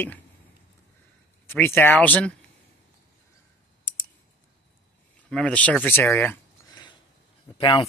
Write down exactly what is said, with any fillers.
three thousand. Remember the surface area. The pound